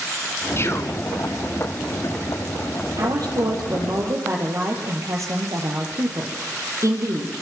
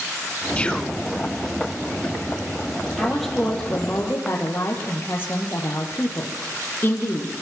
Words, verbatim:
Our tours were molded by the life and customs of our people. Indeed,